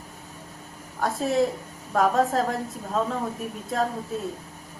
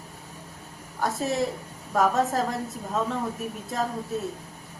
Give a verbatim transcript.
असे बाबासाहेबांची भावना होती, विचार होते.